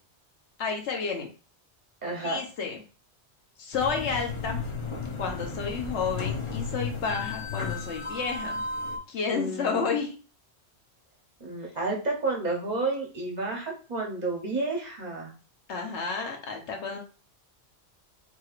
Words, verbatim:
Ahí se viene. Ajá. Dice, soy alta cuando soy joven y soy baja cuando soy vieja. ¿Quién mm. soy? Alta cuando joven y baja cuando vieja. Ajá, alta cuando